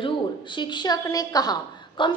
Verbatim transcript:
जरूर, शिक्षक ने कहा।